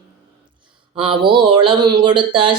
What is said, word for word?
ആവോളം കൊടുത്ത